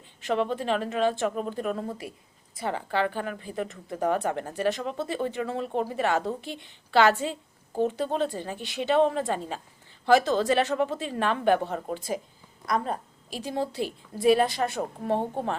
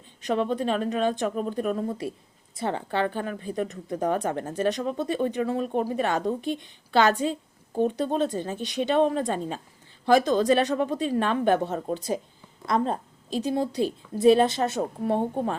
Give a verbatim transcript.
সভাপতি নরেন্দ্রনাথ চক্রবর্তীর অনুমতি ছাড়া কারখানার ভেতর ঢুকতে দেওয়া যাবে না। জেলা সভাপতি ওই তৃণমূল কর্মীদের আদৌ কি কাজে করতে বলেছে নাকি সেটাও আমরা জানি না, হয়তো জেলা সভাপতির নাম ব্যবহার করছে। আমরা ইতিমধ্যেই জেলা শাসক মহকুমা